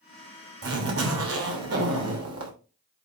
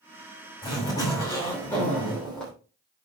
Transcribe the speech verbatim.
(no speech)